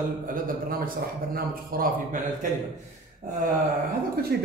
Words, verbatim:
هذا البرنامج صراحه برنامج خرافي بمعنى الكلمه. آه هذا كل شيء